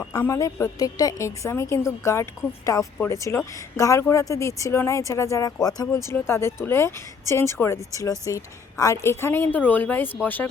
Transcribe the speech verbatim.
আমাদের প্রত্যেকটা এক্সামে কিন্তু গার্ড খুব টাফ পড়েছিল, ঘাড় ঘোরাতে দিচ্ছিল না, এছাড়া যারা কথা বলছিল তাদের তুলে চেঞ্জ করে দিচ্ছিল সিট। আর এখানে কিন্তু রোল ওয়াইজ বসার